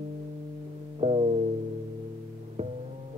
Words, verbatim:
(no speech)